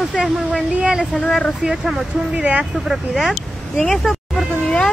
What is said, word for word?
A ustedes muy buen día, les saluda Rocío Chamochumbi de Haz tu Propiedad y en esta oportunidad